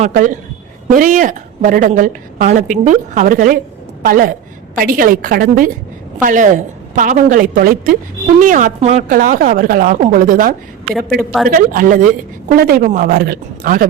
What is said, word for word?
மக்கள் நிறைய வருடங்கள் ஆன பின்பு அவர்களே பல படிகளை கடந்து பல பாவங்களை தொலைத்து புண்ணிய ஆத்மாக்களாக அவர்கள் ஆகும் பொழுதுதான் பிறப்பெடுப்பார்கள் அல்லது குலதெய்வம் ஆவார்கள். ஆகவே